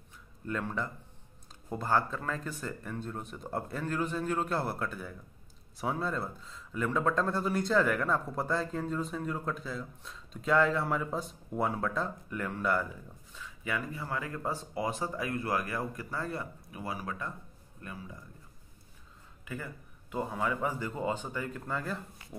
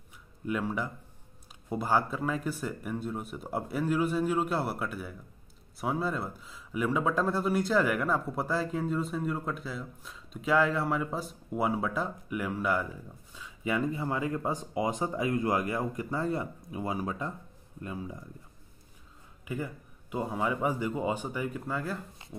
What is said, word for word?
Lambda को भाग करना है किससे, एन जीरो से। तो अब एन जीरो से एन जीरो क्या होगा, कट जाएगा। समझ में आ रही बात, लेमडा बट्टा में था तो नीचे आ जाएगा ना, आपको पता है कि एन जीरो से एन जीरो कट जाएगा। तो क्या आएगा हमारे पास, वन बटा लेमडा आ जाएगा। यानी कि हमारे के पास औसत आयु जो आ गया वो कितना आ गया, वन बटा लेमडा आ गया। ठीक है, तो हमारे पास देखो औसत आयु कितना आ गया,